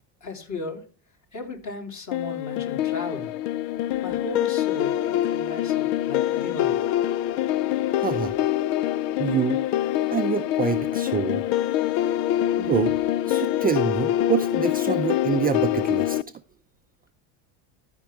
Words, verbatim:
I swear, every time someone mentioned travel, my whole soul recognizes like rewind. Haha, you and your poetic soul. Bro, so tell me, what's next on your India bucket list?